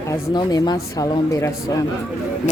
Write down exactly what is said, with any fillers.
از نام من سلام برسان.